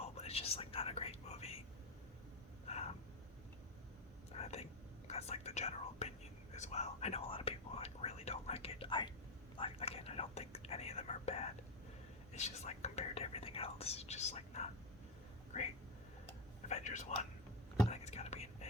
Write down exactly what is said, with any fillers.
but it's just like not a great movie. Um, I think that's like the general opinion as well. I know a lot of people like really don't like it. I like again, I don't think any of them are bad. It's just like compared to everything else, it's just like not great. Avengers one, I think it's got to be an A.